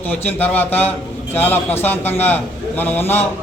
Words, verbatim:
వచ్చిన తర్వాత చాలా ప్రశాంతంగా మనం ఉన్నాం.